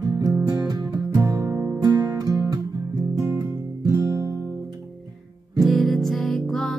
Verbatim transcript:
Did it take long?